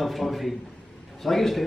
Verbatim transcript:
Photography. So I can just pick